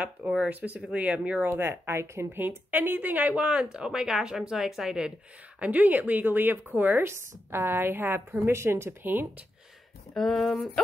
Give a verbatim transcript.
or specifically a mural that I can paint anything I want. Oh my gosh, I'm so excited. I'm doing it legally, of course. I have permission to paint. Um, oh.